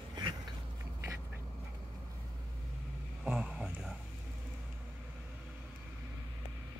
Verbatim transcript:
Oh, ada.